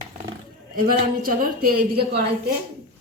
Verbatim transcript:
এবার আমি চলো এইদিকে কড়াইতে